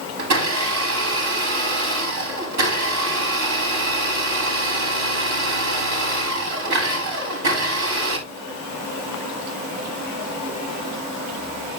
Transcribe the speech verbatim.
(no speech)